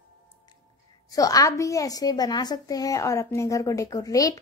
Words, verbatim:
सो so, आप भी ऐसे बना सकते हैं और अपने घर को डेकोरेट